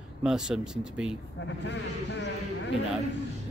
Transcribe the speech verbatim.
Most of them seem to be, you know,